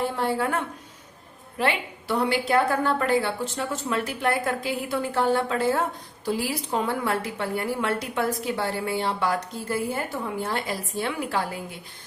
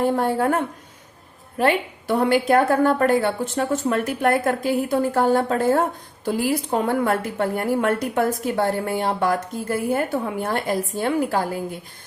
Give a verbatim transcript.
Time आएगा ना, right. तो हमें क्या करना पड़ेगा, कुछ ना कुछ मल्टीप्लाई करके ही तो निकालना पड़ेगा। तो लीस्ट कॉमन मल्टीपल यानी मल्टीपल्स के बारे में यहाँ बात की गई है, तो हम यहाँ एलसीएम निकालेंगे।